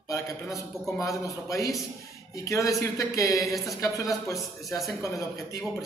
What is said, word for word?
para que aprendas un poco más de nuestro país. Y quiero decirte que estas cápsulas pues se hacen con el objetivo